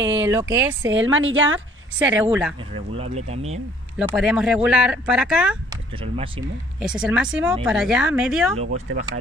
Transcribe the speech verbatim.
Eh, lo que es el manillar se regula. Es regulable también. Lo podemos regular para acá. Esto es el máximo. Ese es el máximo, medio. Para allá, medio. Luego este bajar.